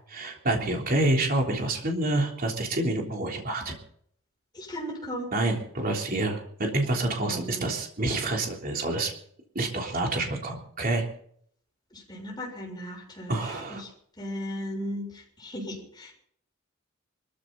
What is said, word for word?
Bleib hier, okay? Ich schaue, ob ich was finde, das dich zehn Minuten ruhig macht. Ich kann mitkommen. Nein, du bleibst hier. Wenn irgendwas da draußen ist, das mich fressen will, soll es nicht noch Nachtisch bekommen, okay? Ich bin aber kein Nachtisch. Oh. Ich bin